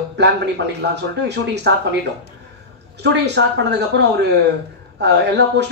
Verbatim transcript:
Plan பண்ணி பண்ணிக்கலாம்னு சொல்லிட்டு ஷூட்டிங் ஸ்டார்ட் பண்ணிட்டோம். ஷூட்டிங் ஸ்டார்ட் பண்ணதுக்கப்புறம் ஒரு எல்லா போர்ஷனும்